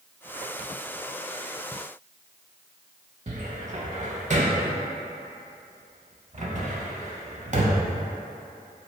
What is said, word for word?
(no speech)